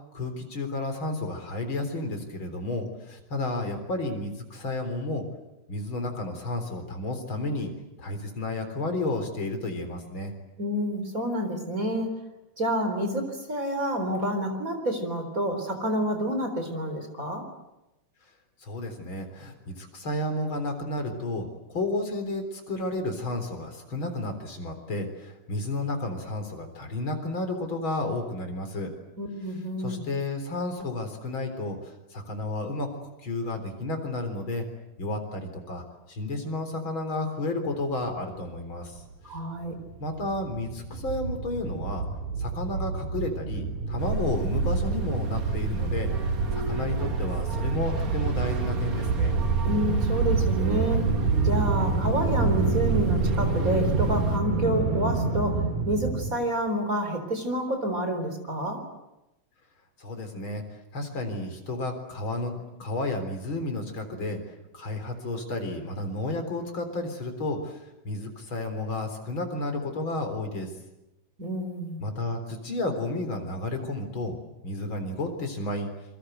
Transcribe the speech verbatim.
空気中から酸素が入りやすいんですけれども、ただやっぱり水草や藻も水の中の酸素を保つために大切な役割をしていると言えますね。うん、そうなんですね。じゃあ、水草や藻がなくなってしまうと、魚はどうなってしまうんですか？そうですね。水草や藻がなくなると、光合成で作られる酸素が少なくなってしまって、水の中の酸素が足りなくなることが多くなります。うんうんそしうん。て酸素が少ないと、魚はうまく呼吸ができなくなるので、弱ったりとか死んでしまう魚が増えることがあると思います。はい。また、水草や藻というのは、魚が隠れたり、卵を産む場所にもなっているので、魚にとってはそれもとても大事な点ですね。うん、そうですよね。じゃあ、川や湖の近くで人が環境を壊すと、水草や藻が減ってしまうこともあるんですか？そうですね。確かに人が川の、川や湖の近くで開発をしたり、また農薬を使ったりすると、水草や藻が少なくなることが多いです。うん。また、土やゴミが流れ込むと、水が濁ってしまい、